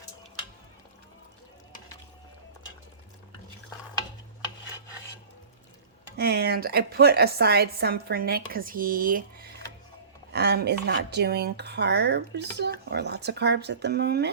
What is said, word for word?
And I put aside some for Nick because he um, is not doing carbs or lots of carbs at the moment.